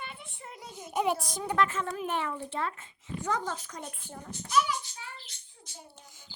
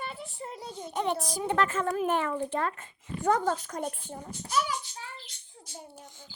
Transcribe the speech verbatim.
Şöyle geçiyor. Evet, şimdi bakalım ne olacak. Roblox koleksiyonu. Evet, ben